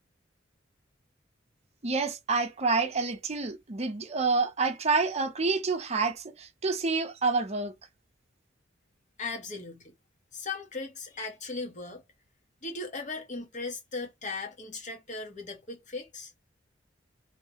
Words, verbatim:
Yes, I cried a little. Did uh, I try uh, creative hacks to save our work? Absolutely. Some tricks actually worked. Did you ever impress the tab instructor with a quick fix?